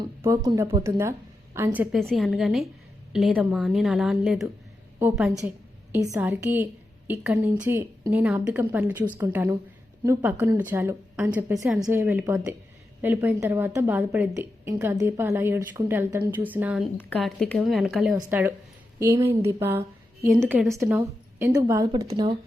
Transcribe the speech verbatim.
పోకుండా పోతుందా అని చెప్పేసి అనగానే, లేదమ్మా నేను అలా అనలేదు, ఓ పంచే ఈసారికి ఇక్కడి నుంచి నేను ఆబ్దికం పనులు చూసుకుంటాను, నువ్వు పక్కనుండి చాలు అని చెప్పేసి అనసూయ వెళ్ళిపోద్ది. వెళ్ళిపోయిన తర్వాత బాధపడిద్ది. ఇంకా దీప అలా ఏడుచుకుంటూ వెళ్తాడని చూసిన కార్తీక్ ఏమో వెనకాలే వస్తాడు. ఏమైంది దీప, ఎందుకు ఏడుస్తున్నావు, ఎందుకు బాధపడుతున్నావు